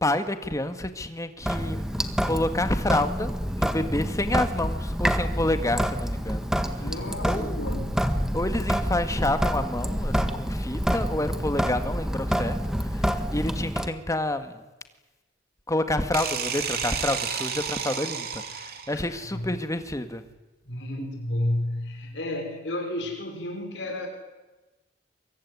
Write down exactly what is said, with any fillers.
pai da criança tinha que colocar fralda no bebê sem as mãos ou sem o polegar, se eu não me engano. Ou, ou eles enfaixavam a mão assim, com fita, ou era o polegar, não lembro certo. E ele tinha que tentar colocar fralda no bebê, trocar a fralda suja pra fralda limpa. Eu achei super divertido. Muito bom. É, eu acho que eu vi um que era